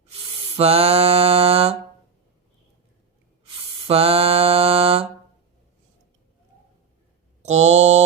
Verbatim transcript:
fa fa qaf